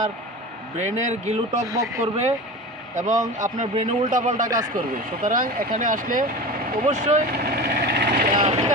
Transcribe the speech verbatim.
ব্রেনের গিলু টকবক করবে এবং আপনার ব্রেনে উল্টাপাল্টা কাজ করবে। সুতরাং এখানে আসলে অবশ্যই